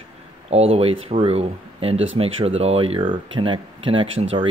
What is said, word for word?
all the way through, and just make sure that all your connect connections are